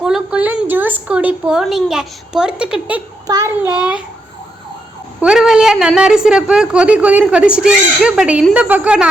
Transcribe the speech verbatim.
குளு குளுன்னு ஜூஸ் குடிப்போம், நீங்கள் பொறுத்துக்கிட்டு பாருங்க. ஒரு வழியாக நன்னாரி சிறப்பு கொதி கொதின்னு கொதிச்சுட்டே இருக்குது. பட் இந்த பக்கம்